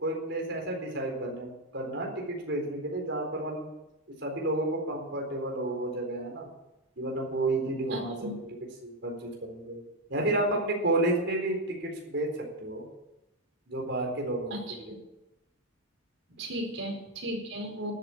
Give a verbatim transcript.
कोई प्लेस ऐसा डिसाइड करने करना टिकट्स बेचने के लिए जहाँ पर मतलब सभी लोगों को कंफर्टेबल हो वो जगह है ना, कि मतलब वो इजीली वहां से अच्छा। टिकट्स परचेज करने के लिए। या फिर आप अपने कॉलेज में भी टिकट्स बेच सकते हो जो बाहर के लोग हैं उनके अच्छा, लिए। ठीक है ठीक है वो